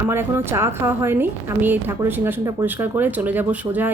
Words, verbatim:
আমার এখনও চা খাওয়া হয়নি। আমি এই ঠাকুরের সিংহাসনটা পরিষ্কার করে চলে যাব সোজা